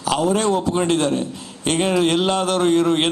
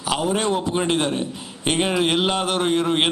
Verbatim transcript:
ಅವರೇ ಒಪ್ಕೊಂಡಿದ್ದಾರೆ. ಈಗ ಎಲ್ಲಾದರೂ ಇವರು